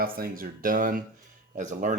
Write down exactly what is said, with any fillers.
how things are done as a learning